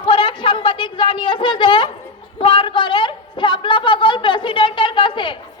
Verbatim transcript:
অপর এক সাংবাদিক জানিয়েছে যে বরগড়ের শ্যাবলা পাগল প্রেসিডেন্টের কাছে